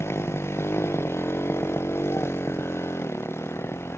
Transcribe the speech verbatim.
(no speech)